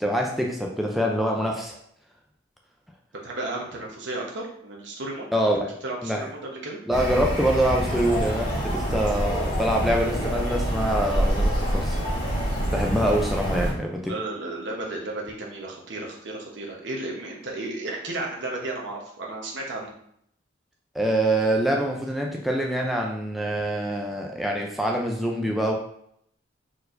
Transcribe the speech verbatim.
تبقى عايز تكسب كده فعلا اللي هو منافسه. انت بتحب الالعاب التنافسيه اكتر من الستوري مود؟ اه كنت بتلعب ستوري لا مود قبل كده؟ لا جربت برضه العب ستوري مود، يعني انا كنت لسه بلعب لعبه لسه نازله اسمها ذا لاست اوف اس، بحبها قوي صراحه يعني كنت. لا لا لا، اللعبه دي اللعبه دي جميله، خطيره خطيره خطيره. ايه اللي انت ايه احكي لي عن اللعبه دي، انا ما اعرف، انا سمعت عنها. آه، اللعبه المفروض ان هي بتتكلم يعني عن آه، يعني في عالم الزومبي بقى